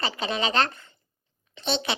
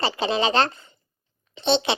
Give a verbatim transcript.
Cut करने लगा। एक कट